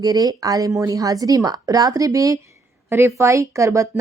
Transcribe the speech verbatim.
વગેરે આલેમોની હાજરીમાં રાત્રે બે રેફાઈ કરબતના